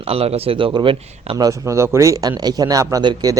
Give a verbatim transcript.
আল্লাহর কাছে দোয়া করবেন, আমরাও সবসময় দোয়া করি। এন্ড এখানে আপনাদেরকে